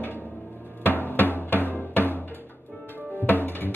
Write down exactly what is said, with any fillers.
(no speech)